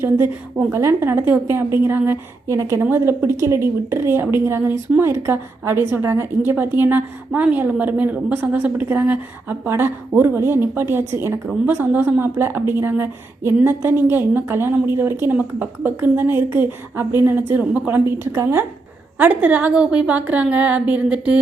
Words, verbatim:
வந்து உன் கல்யாணத்தை நடத்தி வைப்பேன் அப்படிங்கிறாங்க. எனக்கு என்னமோ இதில் பிடிக்கலடி, விட்டுறே அப்படிங்கிறாங்க. நீ சும்மா இருக்கா அப்படின்னு சொல்கிறாங்க. இங்கே பார்த்தீங்கன்னா மாமியார் மருமேன்னு ரொம்ப சந்தோஷப்பட்டுக்கிறாங்க. அப்பாடா ஒரு வழியாக நிப்பாட்டியாச்சு, எனக்கு ரொம்ப சந்தோஷமாப்பில் அப்படிங்கிறாங்க. என்னத்தை நீங்கள் இன்னும் கல்யாணம் முடிகிற வரைக்கும் நமக்கு பக்கு பக்குன்னு தானே இருக்குது அப்படின்னு நினச்சி ரொம்ப குழம்பிக்கிட்டு இருக்காங்க. அடுத்து ராகவ போய் பார்க்குறாங்க. அப்படி இருந்துட்டு